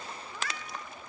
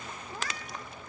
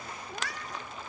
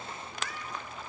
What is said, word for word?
(no speech)